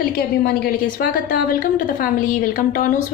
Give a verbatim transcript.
ಅಭಿಮಾನಿಗಳಿಗೆ ಸ್ವಾಗತ. Welcome to the family, welcome to Anu's